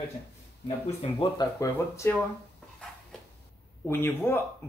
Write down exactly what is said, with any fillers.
Допустим, вот такое вот тело. У него